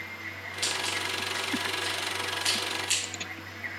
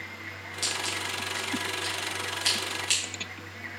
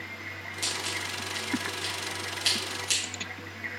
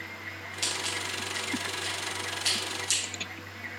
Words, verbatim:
(no speech)